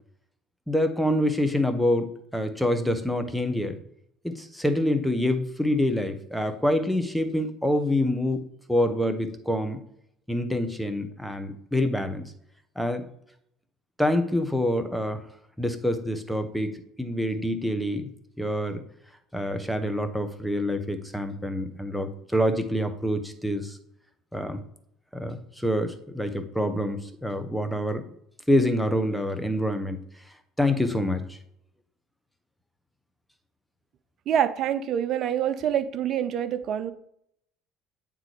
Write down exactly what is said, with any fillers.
The conversation about uh, choice does not end here. It's settled into everyday life, uh, quietly shaping how we move forward with calm intention and very balanced. Uh, Thank you for uh, discuss this topic in very detailedly. Your uh, shared a lot of real life example and, and log- logically approach this. um uh, so like a problems uh, what our facing around our environment. Thank you so much. Yeah, thank you. Even I also like truly enjoy the con